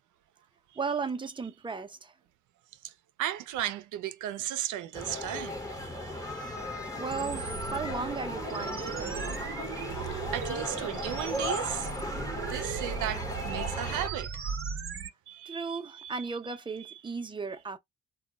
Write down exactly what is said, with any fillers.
Well, I'm just impressed. I'm trying to be consistent this time. Well, how long are you planning to commute? At least twenty-one days? They say that makes a habit. True, and yoga feels easier up.